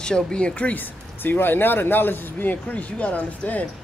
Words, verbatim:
shall be increased. See, right now the knowledge is being increased. You got to understand